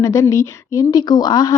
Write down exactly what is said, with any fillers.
ಜೀವನದಲ್ಲಿ ಎಂದಿಗೂ ಆಹಾರ